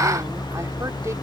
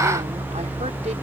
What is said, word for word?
Um, I heard